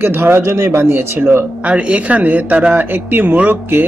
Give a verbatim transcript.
কে ধরার জন্য বানিয়েছিল। আর এখানে তারা একটি মোরগকে